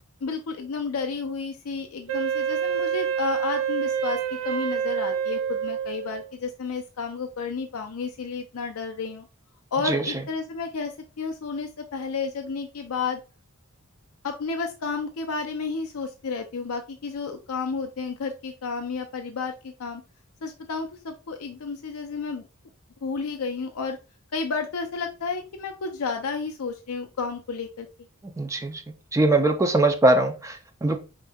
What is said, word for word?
बिल्कुल, एकदम डरी हुई-सी एकदम से जैसे मुझे अ, आत्मविश्वास की कमी नज़र आती है खुद में कई बार कि जैसे मैं इस काम को कर नहीं पाऊँगी इसीलिए इतना डर रही हूँ। और जी, एक जी। तरह से मैं कह सकती हूँ सोने से पहले, जगने के बाद अपने बस काम के बारे में ही सोचती रहती हूँ। बाकी के जो काम होते हैं, घर के काम या परिवार के काम, सच बताऊँ तो सबको एकदम से जैसे मैं भूल ही गई हूँ। और कई बार तो ऐसा लगता है कि मैं कुछ ज़्यादा ही सोच रही हूँ काम को लेकर के। जी, जी। जी, मैं बिल्कुल समझ पा रहा हूँ। बिल